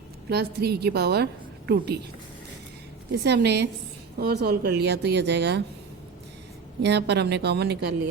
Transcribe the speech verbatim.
Plus three की power to T. इसे हमने और सॉल्व कर लिया तो ये आ जाएगा, यहाँ पर हमने कॉमन निकाल लिया